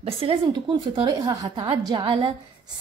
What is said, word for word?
بس لازم تكون في طريقها هتعدي على